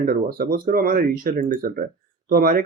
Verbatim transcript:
Render हुआ। Suppose करो हमारा इनिशियल रेंडर चल रहा है, तो हमारे